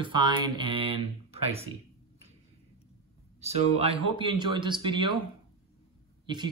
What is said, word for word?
refined and pricey. So I hope you enjoyed this video. If you